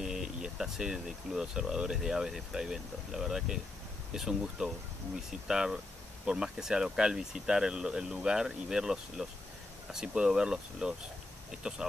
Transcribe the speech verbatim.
eh, y esta sede del Club de Observadores de Aves de Fray Bentos. La verdad que es un gusto visitar, por más que sea local, visitar el, el lugar y ver los, los así puedo ver los, los estos